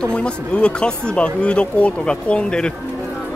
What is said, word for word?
と思います。うわ、カスバフードコートが混んでる。